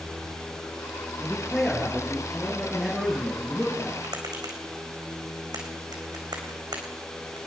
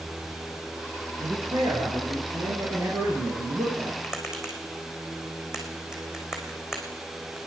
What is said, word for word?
Bicicleta, dat is net wat we hebben ordeeld. Goed hè?